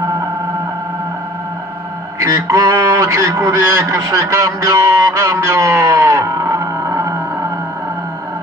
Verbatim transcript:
C Q, C Q D X, cambio, cambio.